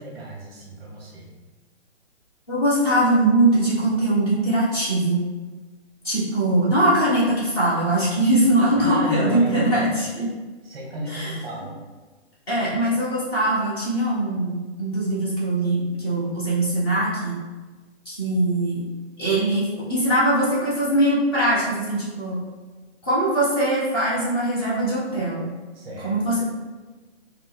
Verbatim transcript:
Eu gostava muito de conteúdo interativo. Tipo, não a caneta que fala, eu acho que isso não é um conteúdo interativo. É, mas eu gostava, tinha um, um dos livros que eu li, que eu usei no Senac, que ele ensinava você coisas meio práticas, assim, tipo, como você faz uma reserva de hotel? Como você